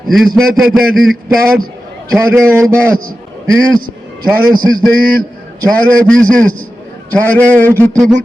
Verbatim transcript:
Hizmet eden iktidar çare olmaz. Biz çaresiz değil, çare biziz. Çare örgütü